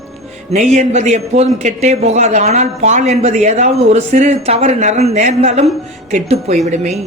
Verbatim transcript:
நெய் என்பது எப்போதும் கெட்டே போகாது. ஆனால் பால் என்பது ஏதாவது ஒரு சிறு தவறு நேர்ந்தாலும் கெட்டு போய்விடுமே.